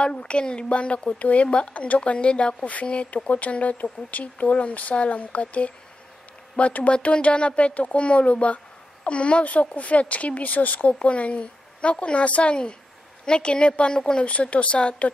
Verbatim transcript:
Aluken libanda kotoeba njoka ndeda kufine tokochanda tokuchi tola msala mkate batu batonja na pe tokomoloba mama biso kufia tiki biso skopo nani nako nasani nake ne pando kono biso to sa to